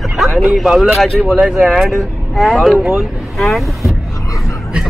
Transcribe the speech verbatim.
आणि बाळूला काहीतरी बोलायचं. अँड बाळू बोल. अँड